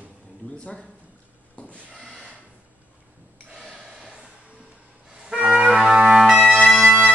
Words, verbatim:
Een doedelzak.